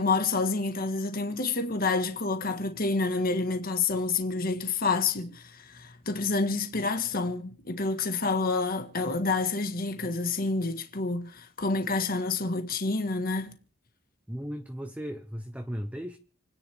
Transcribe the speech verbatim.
moro sozinha, então às vezes eu tenho muita dificuldade de colocar proteína na minha alimentação, assim, de um jeito fácil. Tô precisando de inspiração. E pelo que você falou, ela, ela dá essas dicas, assim, de tipo, como encaixar na sua rotina, né? Muito. Você, você tá comendo peixe?